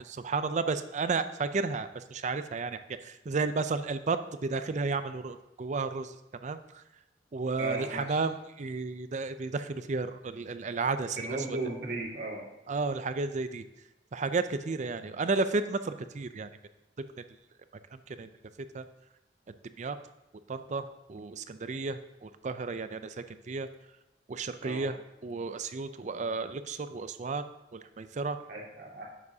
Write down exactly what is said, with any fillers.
سبحان الله، بس أنا فاكرها بس مش عارفها يعني احكيها. زي مثلًا البط بداخلها يعملوا ر جواها الرز تمام، آه ماشي. والحمام يد بيدخّلوا فيها ال ال العدس الرز الأسود ال والفريك آه. آه الحاجات زي دي، فحاجات كتيرة يعني. أنا لفيت مصر كتير يعني من ضمن الأماكن اللي لفيتها دمياط وطنطا وإسكندرية والقاهرة يعني أنا ساكن فيها، والشرقية آه. وأسيوط والأقصر وأسوان والحميثرة.